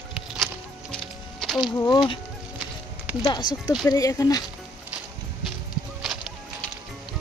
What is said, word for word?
ओहो दाग शक्तो Perez akana